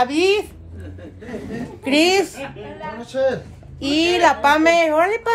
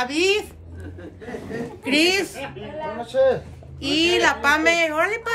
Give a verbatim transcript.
David, Cris y la Pame. Órale,